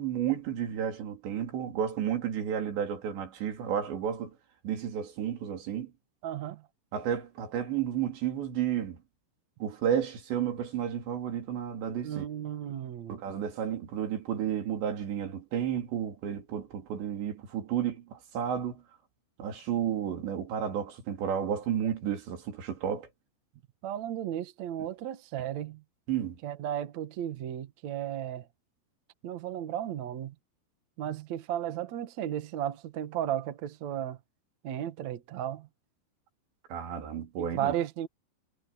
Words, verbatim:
muito de viagem no tempo, gosto muito de realidade alternativa. Eu acho, eu gosto desses assuntos assim. Aham. Até, até um dos motivos de o Flash ser o meu personagem favorito na, da D C. Por Hum, causa dessa, li- por ele poder mudar de linha do tempo, por ele po- por poder ir para o futuro e para o passado. Acho, né, o paradoxo temporal, eu gosto muito desses assuntos, acho top. falando nisso, tem outra série Hum, que é da Apple T V, que é. Não vou lembrar o nome, mas que fala exatamente isso aí, desse lapso temporal que a pessoa entra e tal. caramba, pô, em aí não. várias